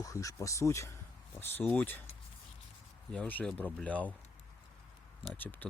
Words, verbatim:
Ж пасуть, пасуть. Я вже обробляв. Начебто